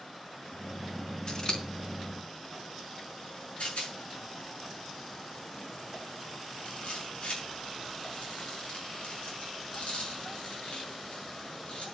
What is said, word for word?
(no speech)